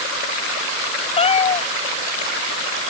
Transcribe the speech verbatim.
(no speech)